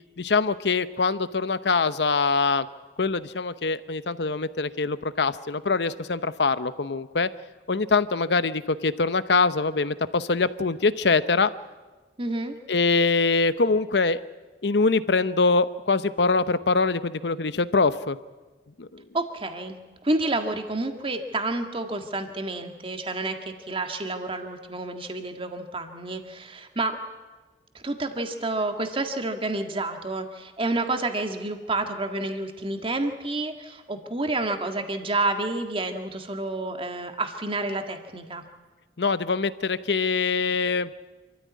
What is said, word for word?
diciamo che quando torno a casa quello diciamo che ogni tanto devo ammettere che lo procrastino, però riesco sempre a farlo comunque. Ogni tanto magari dico che torno a casa, vabbè, metto a posto gli appunti, eccetera, Mh-mh. e comunque in uni prendo quasi parola per parola di que di quello che dice il prof. Okay, quindi lavori comunque tanto costantemente, cioè non è che ti lasci il lavoro all'ultimo come dicevi dei tuoi compagni, ma tutta questo questo essere organizzato è una cosa che hai sviluppato proprio negli ultimi tempi, oppure è una cosa che già avevi e hai dovuto solo, ehm, affinare la tecnica? No, devo ammettere che